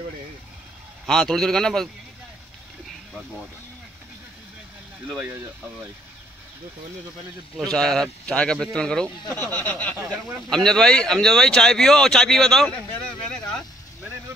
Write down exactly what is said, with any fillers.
हाँ थोड़ी थोड़ी करना बस बस बहुत है। लो भाई अब भाई तो चाय चाय का वितरण करो। अमजद भाई अमजद भाई चाय पियो और चाय पी बताओ।